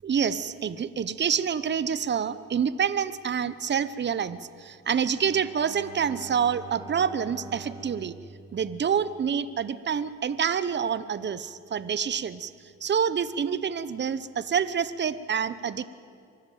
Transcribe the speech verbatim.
Yes, eg- education encourages uh, independence and self reliance. An educated person can solve uh, problems effectively. They don't need to depend entirely on others for decisions. So, this independence builds a self respect and a